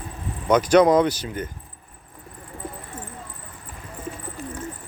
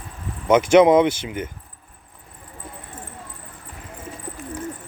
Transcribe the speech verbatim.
Bakacağım abi şimdi.